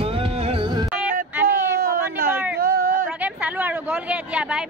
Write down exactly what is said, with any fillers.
আমি পৱন দ্বীপৰ প্ৰগ্ৰাম চালো আৰু গ'লগে এতিয়া বাই